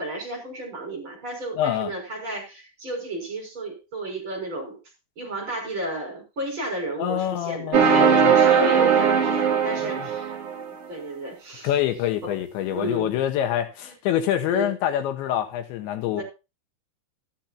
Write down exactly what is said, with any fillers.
本来是在封神榜里嘛，但是但是呢，他在《西游记》里其实作作为一个那种玉皇大帝的麾下的人物出现的，但是对对对，可以可以可以可以，我就我觉得这还这个确实大家都知道，还是难度